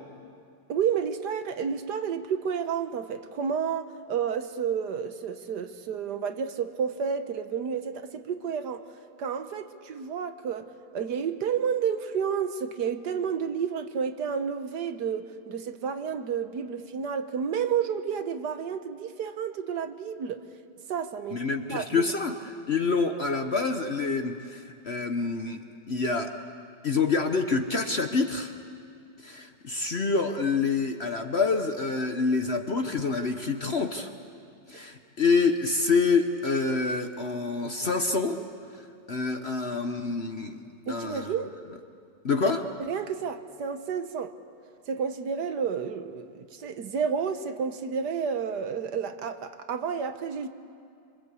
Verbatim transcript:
Oui, mais l'histoire l'histoire, elle est plus cohérente, en fait. Comment euh, ce, ce, ce- ce- on va dire, ce prophète, il est venu, et cetera. C'est plus cohérent. Quand, en fait, tu vois que euh, il y a eu tellement d'influences, qu'il y a eu tellement de livres qui ont été enlevés de, de cette variante de Bible finale, que même aujourd'hui, il y a des variantes différentes de la Bible. Ça, ça Mais m'inquiète même pire pas. que ça, ils l'ont à la base, les, euh, il y a, ils ont gardé que quatre chapitres sur les, à la base, euh, les apôtres, ils en avaient écrit trente. Et c'est euh, en cinq cents, euh, un, Mais un- t'imagines? De quoi? Rien que ça, c'est un cinq cents. C'est considéré le, le- tu sais, zéro, c'est considéré euh, la- a- a- avant et après Jésus.